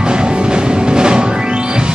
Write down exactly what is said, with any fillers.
(no speech)